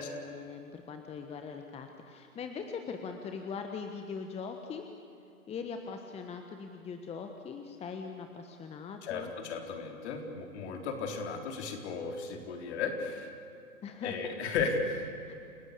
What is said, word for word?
ehm, per quanto riguarda le carte. Ma invece per quanto riguarda i videogiochi, eri appassionato di videogiochi? Sei un Certo, appassionato? certamente, mo molto appassionato se si può se si può dire. E